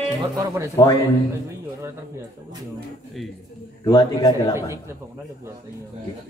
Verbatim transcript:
Poin dua tiga delapan.